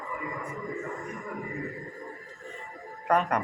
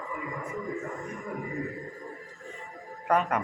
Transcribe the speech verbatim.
สร้างสาม